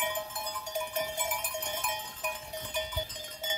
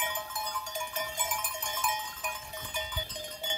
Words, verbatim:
(no speech)